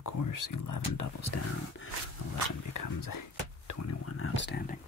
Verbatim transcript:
Of course, eleven doubles down. eleven becomes a twenty-one. Outstanding.